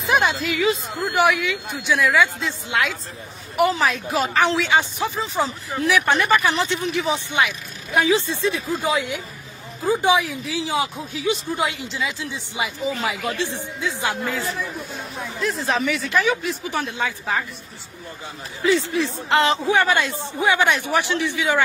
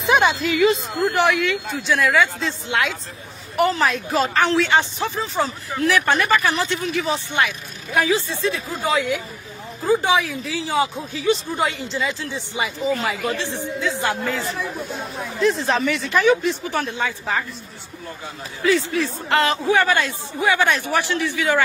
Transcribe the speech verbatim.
So that he used crude oil to generate this light. Oh my God. And we are suffering from NEPA. NEPA cannot even give us light. Can you see, see the crude oil? Crude oil in the Inyoku. He used crude oil in generating this light. Oh my God. This is this is amazing. This is amazing. Can you please put on the light back? Please, please. Uh, whoever that is whoever that is watching this video right